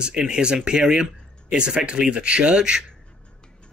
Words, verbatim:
in his Imperium is effectively the Church.